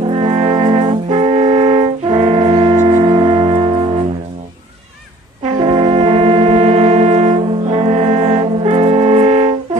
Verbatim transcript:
(no speech)